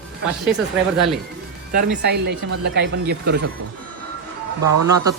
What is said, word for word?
पाचशे सबस्क्रायबर झाले तर मी साहिल याच्यामधलं काही पण गिफ्ट करू शकतो. भावना आता